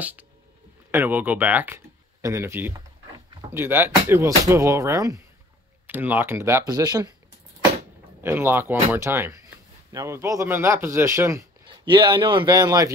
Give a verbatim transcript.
and it will go back. And then if you do that, it will swivel around and lock into that position and lock one more time. Now with both of them in that position, yeah, I know in van life